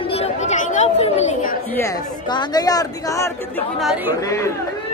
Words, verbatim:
मंदिरों पे जाएंगे और फिर मिलेंगे। यस, कहाँ गई आरती? कहाँ आरती दिखी नारी?